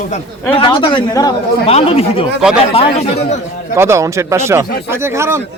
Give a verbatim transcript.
কত অনসেট পাঁচশো